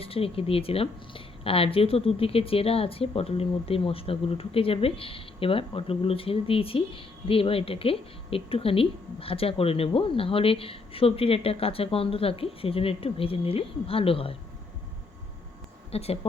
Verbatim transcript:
Paste রেখে দিয়েছিলাম। আর যেহেতু দুদিকে চেরা আছে, পটলের মধ্যে মশলাগুলো ঢুকে যাবে। এবার পটলগুলো ছেড়ে দিয়েছি, দিয়ে এবার এটাকে একটুখানি ভাজা করে নেব, না হলে সবজির একটা কাঁচা গন্ধ থাকে, সেই জন্য একটু ভেজে নিলে ভালো হয়। আচ্ছা,